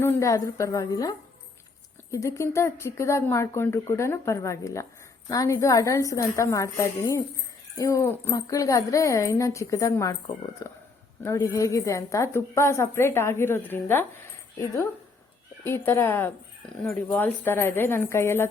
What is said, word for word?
ಉಂಡೆ ಆದರೂ ಪರವಾಗಿಲ್ಲ, ಇದಕ್ಕಿಂತ ಚಿಕ್ಕದಾಗಿ ಮಾಡಿಕೊಂಡ್ರು ಕೂಡ ಪರವಾಗಿಲ್ಲ. ನಾನಿದು ಅಡಲ್ಟ್ಸ್ಗಂತ ಮಾಡ್ತಾಯಿದ್ದೀನಿ, ನೀವು ಮಕ್ಕಳಿಗಾದರೆ ಇನ್ನೂ ಚಿಕ್ಕದಾಗಿ ಮಾಡ್ಕೋಬೋದು. ನೋಡಿ ಹೇಗಿದೆ ಅಂತ. ತುಪ್ಪ ಸಪ್ರೇಟ್ ಆಗಿರೋದ್ರಿಂದ ಇದು ಈ ಥರ ನೋಡಿ ವಾಲ್ಸ್ ಥರ ಇದೆ. ನನ್ನ ಕೈಯೆಲ್ಲ